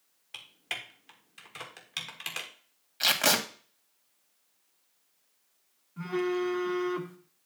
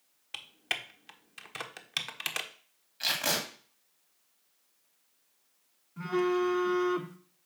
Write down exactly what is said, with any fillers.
(no speech)